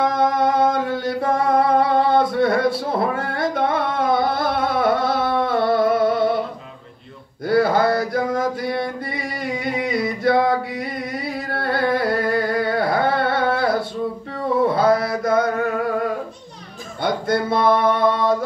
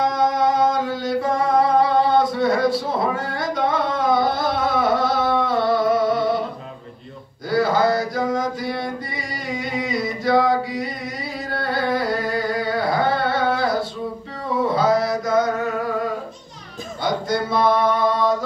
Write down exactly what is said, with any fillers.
लिबास है सोहने दा ये है जन्नत दी जागीर है सुप्यो हैदर अतमाद